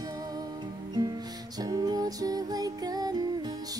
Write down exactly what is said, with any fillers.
沉默只会更难受。